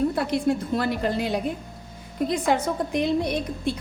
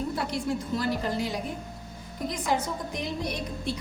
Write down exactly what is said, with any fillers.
ताकि इसमें धुआं निकलने लगे, क्योंकि सरसों का तेल में एक